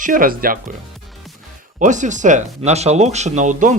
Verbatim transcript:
Ще раз дякую. Ось і все. Наша локшина удон